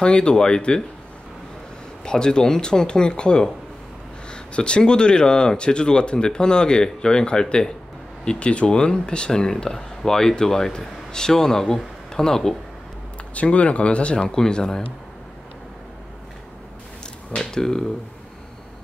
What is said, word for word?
상의도 와이드, 바지도 엄청 통이 커요. 그래서 친구들이랑 제주도 같은데 편하게 여행 갈 때 입기 좋은 패션입니다. 와이드 와이드 시원하고 편하고, 친구들이랑 가면 사실 안 꾸미잖아요. 와이드